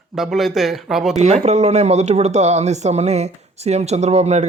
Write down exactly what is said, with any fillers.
డబ్బులు అయితే రాబోతున్నాయి. ఏప్రిల్లోనే మొదటి విడత అందిస్తామని సీఎం చంద్రబాబు నాయుడు